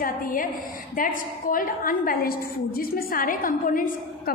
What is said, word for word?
जाती है, that's called unbalanced food, जिसमें सारे कंपोनेंट्स